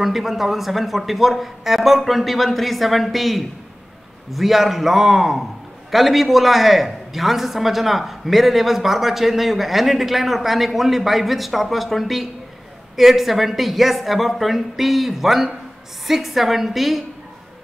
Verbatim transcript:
twenty-one thousand seven hundred forty-four, above twenty-one thousand three hundred seventy, we are long. कल भी बोला है, ध्यान से समझना, मेरे लेवल्स बार बार चेंज नहीं होगा. एनी डिक्लाइन और panic only by with stop loss twenty-eight seventy, yes above twenty-one thousand six hundred seventy